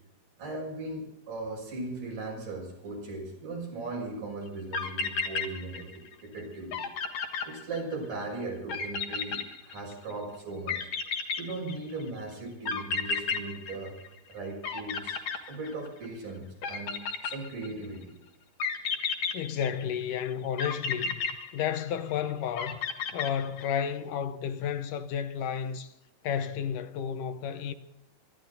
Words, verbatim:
I have been uh, seen freelancers, coaches, even small e-commerce businesses with four G energy effectively. It's like the barrier to entry has dropped so much. You don't need a massive team, you just need the right tools, a bit of patience, and some creativity. Exactly, and honestly, that's the fun part. Uh, trying out different subject lines, testing the tone of the email,